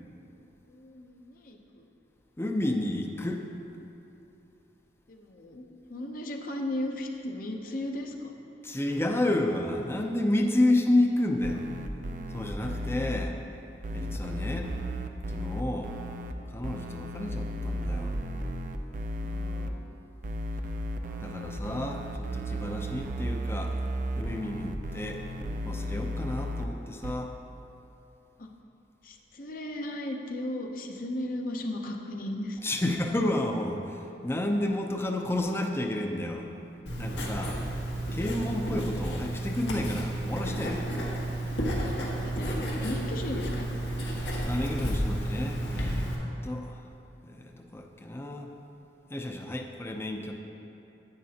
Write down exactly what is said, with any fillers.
海に行く。でもこんな時間に海って密輸ですか？違うわ。なんで密輸しに行くんだよ。そうじゃなくて、実はね、昨日彼女と別れちゃったんだよ。だからさ、ちょっと気晴らしにっていうか、海見に行って忘れようかなと思ってさ。あ、失恋相手を沈める場所の確認です。違うわ。もうなんで元カノ殺さなくちゃいけないんだよ。なんかさ、啓蒙っぽいことをしてくんないから終わらして。免許証ですか？あ、免許証にしとってね。と、えー、どこだっけな。よいしょよいしょ。はい、これ免許。